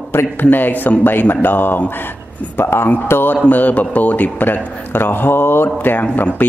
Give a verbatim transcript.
prích này xong bay mà đòn và ông tốt mơ và bồ thì bật rồi hốt trang bằng pi